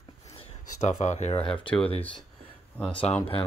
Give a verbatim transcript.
stuff out here. I have two of these uh, sound panels.